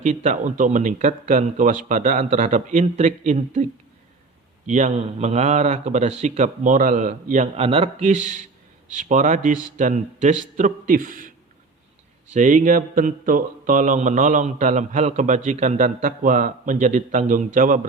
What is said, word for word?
kita untuk meningkatkan kewaspadaan terhadap intrik-intrik yang mengarah kepada sikap moral yang anarkis, sporadis, dan destruktif, sehingga bentuk tolong-menolong dalam hal kebajikan dan takwa menjadi tanggung jawab